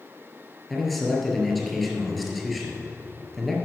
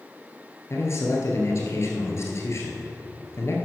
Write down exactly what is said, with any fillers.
Having selected an educational institution, the next